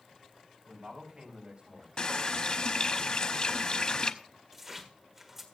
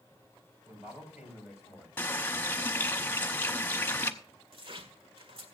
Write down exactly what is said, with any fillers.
When Baba came the next morning.